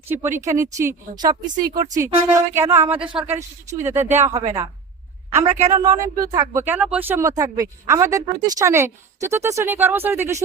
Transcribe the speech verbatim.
পরীক্ষা নিচ্ছি, সবকিছুই করছি, কেন আমাদের সরকারি সুযোগ সুবিধা দেওয়া হবে না? আমরা কেন নন এমপ্লয় থাকবো? কেন বৈষম্য থাকবে আমাদের প্রতিষ্ঠানে? চতুর্থ শ্রেণী কর্মচারী থেকে